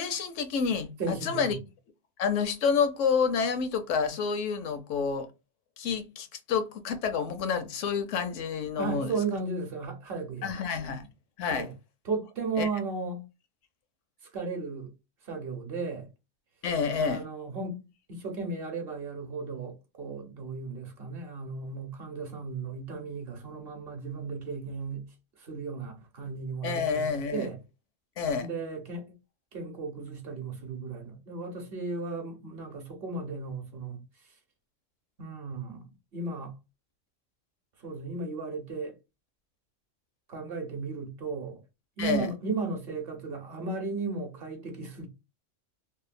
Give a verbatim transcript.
精神的に、あ、つまり、あの人のこう悩みとかそういうのをこう聞、聞くと肩が重くなるってそういう感じのもはい、そういうのですか？感じですよ。は早く言あ、います。はいはい。はい。ええ、とってもあえ、の疲れる作業で、えあえ、の本一生懸命やればやるほどこうどういうんですかね、あのもう患者さんの痛みがそのまんま自分で経験するような感じにもええ、なってしまっえて、え、ええ、でけ健康を崩したりもするぐらいので、私はなんかそこまでのその、うん、今そうですね、今言われて考えてみると、ええ、今の、今の生活があまりにも快適す